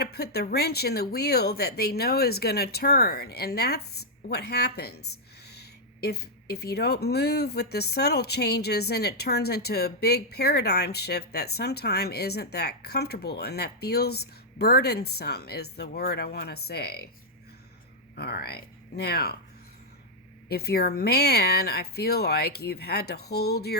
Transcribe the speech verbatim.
to put the wrench in the wheel that they know is going to turn, and that's what happens. If if you don't move with the subtle changes, and it turns into a big paradigm shift that sometimes isn't that comfortable and that feels burdensome is the word I want to say. All right. Now, if you're a man, I feel like you've had to hold your